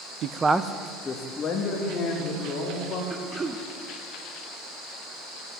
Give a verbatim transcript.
He clasped the slender hand with rolling forward.